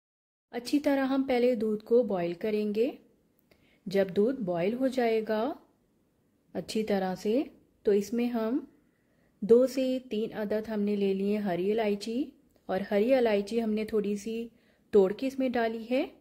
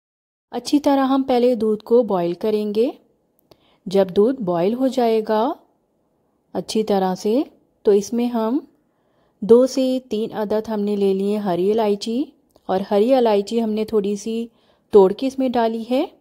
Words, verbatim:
अच्छी तरह हम पहले दूध को बॉईल करेंगे। जब दूध बॉईल हो जाएगा अच्छी तरह से तो इसमें हम दो से तीन अदद हमने ले लिए हरी इलायची, और हरी इलायची हमने थोड़ी सी तोड़ के इसमें डाली है